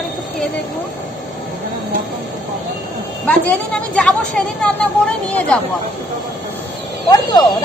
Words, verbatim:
একটু খেয়ে দেখবো। বা যেদিন আমি যাবো সেদিন রান্না করে নিয়ে যাবো। ওই তো